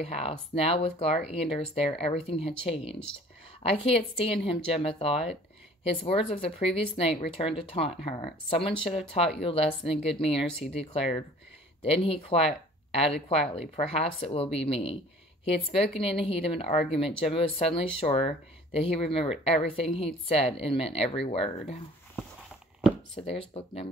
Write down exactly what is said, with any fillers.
house. Now with Gar Anders there, everything had changed. I can't stand him, Gemma thought. His words of the previous night returned to taunt her. Someone should have taught you a lesson in good manners, he declared. Then he quiet, added quietly, perhaps it will be me. He had spoken in the heat of an argument. Gemma was suddenly sure that he remembered everything he'd said and meant every word. So there's book number